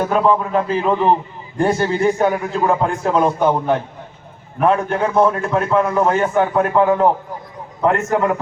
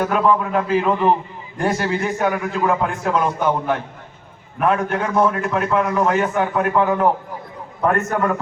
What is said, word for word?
చంద్రబాబును నమ్మి ఈరోజు దేశ విదేశాల నుంచి కూడా పరిశ్రమలు వస్తా ఉన్నాయి. నాడు జగన్మోహన్ రెడ్డి పరిపాలనలో, వైఎస్ఆర్ పరిపాలనలో పరిశ్రమలు